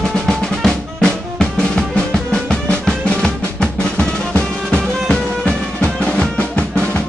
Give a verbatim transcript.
(no speech)